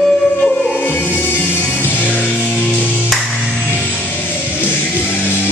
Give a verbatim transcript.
(no speech)